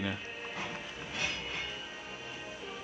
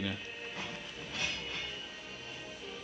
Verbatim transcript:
Yeah.